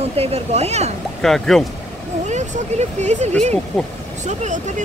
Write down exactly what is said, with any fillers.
Não tem vergonha? Cagão. Olha só o que ele fez ali. Fez cocô. Só pra, eu tava